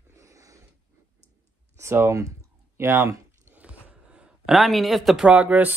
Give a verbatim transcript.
So, yeah. And I mean, if the progress